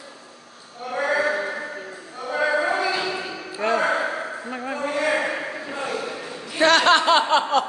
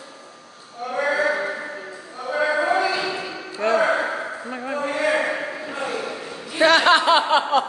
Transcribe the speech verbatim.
Go. Come on, come on, come on.